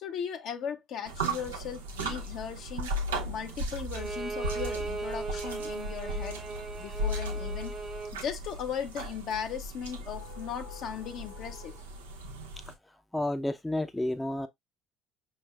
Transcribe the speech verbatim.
So, do you ever catch yourself rehearsing multiple versions of your introduction in your head before an event just to avoid the embarrassment of not sounding impressive? Oh, definitely. You know,